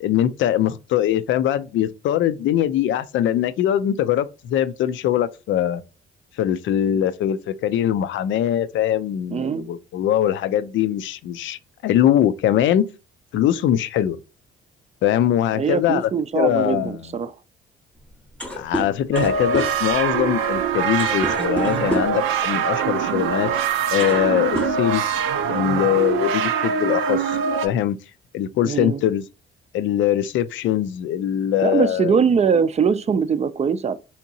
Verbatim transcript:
ان انت مختار، فاهم، الواحد بيختار الدنيا دي احسن، لان اكيد برضه انت جربت زي ما بتقول شغلك في في ال- في ال- في, في كارير المحاماه، فاهم، امم. والقضاء والحاجات دي مش مش حلو، وكمان فلوسه مش حلوه، فاهم، هي وهكذا على فلوسه صعبة فكره. جدا الصراحة. على فكرة هكذا في معظم الكاريرز والشغلانات، يعني عندك من أشهر الشغلانات آه السيلز، الريل استيت بالأخص، فاهم، الكول امم. سنترز، الريسبشنز. لا بس دول فلوسهم بتبقى كويسة